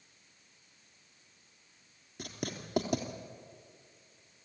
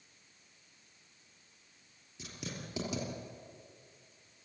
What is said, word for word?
(no speech)